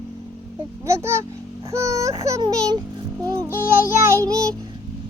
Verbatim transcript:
แล้วก็คือเครื่องบินใหญ่ๆมี